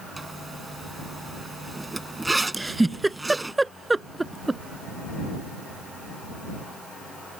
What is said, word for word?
(no speech)